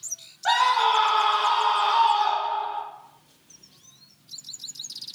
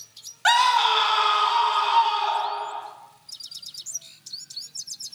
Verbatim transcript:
(no speech)